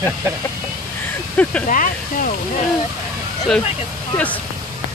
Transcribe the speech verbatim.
That? No. no. So, yes.